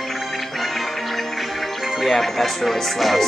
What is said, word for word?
Yeah, but that's really slow.